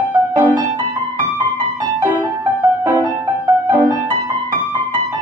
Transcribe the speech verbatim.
(no speech)